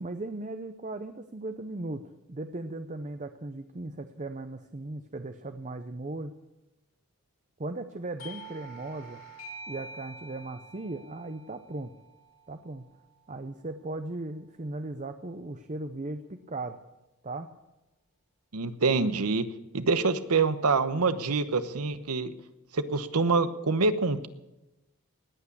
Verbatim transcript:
mas em média quarenta, cinquenta minutos, dependendo também da canjiquinha, se ela estiver mais macinha, se tiver deixado mais de molho. Quando ela estiver bem cremosa e a carne estiver macia, aí tá pronto, tá pronto. Aí você pode finalizar com o cheiro verde picado, tá? Entendi. E deixa eu te perguntar uma dica assim, que você costuma comer com